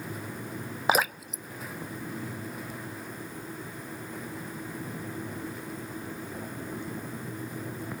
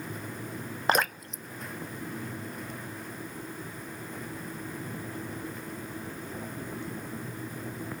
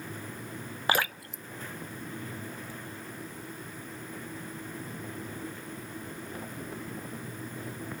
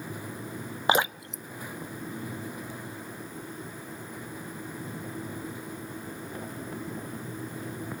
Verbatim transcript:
(no speech)